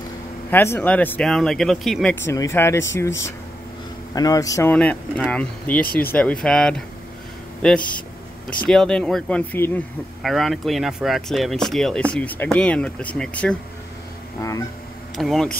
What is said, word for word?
hasn't let us down. Like, it'll keep mixing. We've had issues. I know I've shown it. Um, the issues that we've had. This, the scale didn't work when feeding. Ironically enough, we're actually having scale issues again with this mixer. Um, I won't